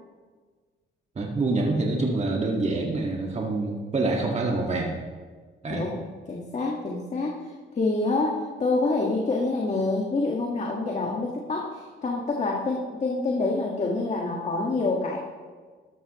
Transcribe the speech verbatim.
Hả? Mua nhẫn thì nói chung là đơn giản nè, không với lại không phải là màu vàng. Đấy. Đúng, chính xác, chính xác. Thì á, tôi có thể di chuyển như này nè. Ví dụ như hôm nào ông dạo đầu ông lên TikTok, trong tức là trên trên trên đấy là kiểu như là nó có nhiều cái